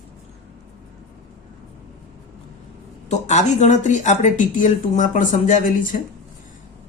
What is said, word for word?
તો આવી ગણતરી આપણે ટીટીએલ ટુ માં પણ સમજાવેલી છે.